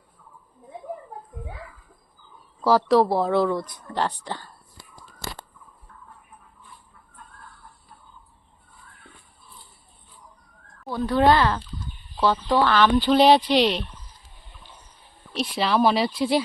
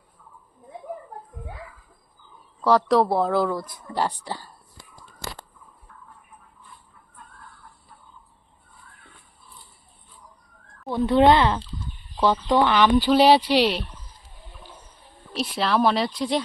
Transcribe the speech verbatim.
কত বড় রোজ গাছটা। বন্ধুরা কত আম ঝুলে আছে। ইস, মনে হচ্ছে যে